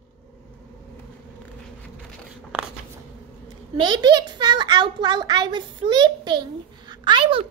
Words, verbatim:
Maybe it fell out while I was sleeping. I will